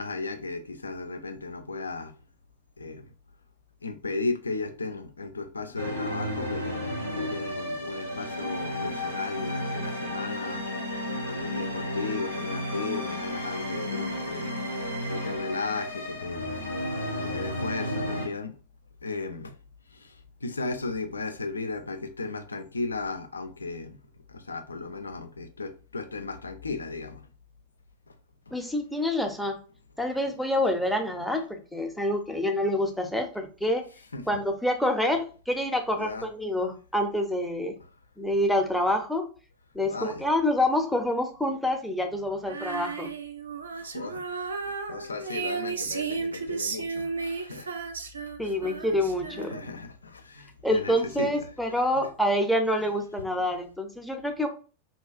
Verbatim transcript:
allá que quizás de repente no pueda eh, impedir que ellas estén en tu espacio de trabajo, porque tienen un espacio personal durante la semana, eh, contigo, contigo, que te relajes, que te dé fuerza también. Eh, quizás eso te pueda servir para que estés más tranquila, aunque, o sea, por lo menos aunque tú, tú estés más tranquila, digamos. Pues sí, tienes razón. Tal vez voy a volver a nadar, porque es algo que a ella no le gusta hacer, porque cuando fui a correr, quería ir a correr conmigo antes de, de ir al trabajo. Es como que, ah, nos vamos, corremos juntas y ya nos vamos al trabajo. Sí, o sea, sí, realmente me, sí, me quiere mucho. Entonces, pero a ella no le gusta nadar, entonces yo creo que